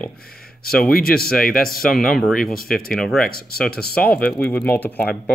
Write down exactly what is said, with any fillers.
So we just say that's some number equals fifteen over x. So to solve it, we would multiply both